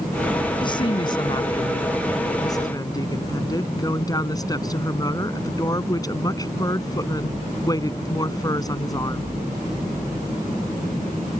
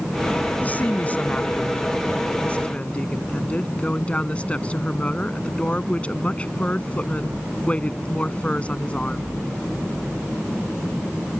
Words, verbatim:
"See, Miss Unhappy," Miss Van Degen ended, going down the steps to her motor, at the door of which a much-furred footman waited with more furs on his arm.